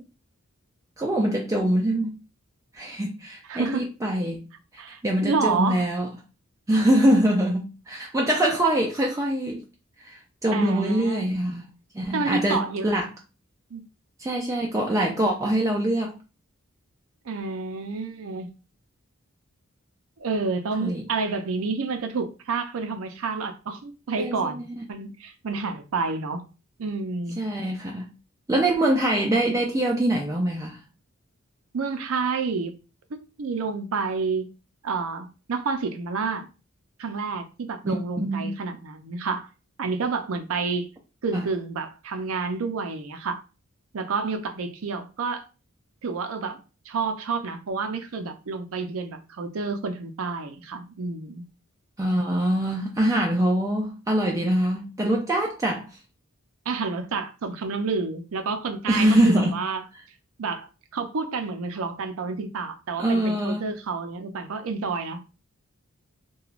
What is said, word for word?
เขาบอกมันจะจมใช่ไหมให้รีบไป เดี๋ยวมันจะหรอจมแล้ว มันจะค่อยๆค่อยๆจอ่มลงเรื่อยาๆค่ะใช่แต่มันมีอาจจะเกาะเยอะหลักใช่ใช่เกาะหลายเกาะให้เราเลือกอ่าเออต้องทะเลอะไรแบบนี้นี่ที่มันจะถูกพรากเป็นธรรมชาติเราอาจจะต้องไปใช่ก่อนใช่ใช่มันมันหายไปเนาะอืมใช่ค่ะแล้วในเมืองไทยได้ได้เที่ยวที่ไหนบ้างไหมคะเมืองไทยเพิ่งมีลงไปเอ่อนครศรีธรรมราชครั้งแรกที่แบบลงลงไกลขนาดนั้นค่ะอันนี้ก็แบบเหมือนไปกึ่งกึ่งค่ะแบบทำงานด้วยอย่างเงี้ยค่ะแล้วก็มีโอกาสได้เที่ยวก็ถือว่าเออแบบชอบชอบนะเพราะว่าไม่เคยแบบลงไปเยือนแบบ คัลเจอร์ คนทางใต้ค่ะอืม อ๋ออาหารเขาอร่อยดีนะคะแต่รสจัดจัด อาหารรสจัดสมคำล่ำลือแล้วก็คนใต้ก็คือแบบว่า แบบเขาพูดกันเหมือนมันทะเลาะกันตอนนั้นจริงเปล่าแต่ว่าเเป็นเป็น คัลเจอร์ ออเขาเนี่ยคือปันก็เอนจอยนะ